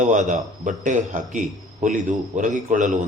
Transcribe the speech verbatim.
ವಾದ ಬಟ್ಟೆ ಹಾಕಿ ಹೊಲಿದು ಒರಗಿಕೊಳ್ಳಲು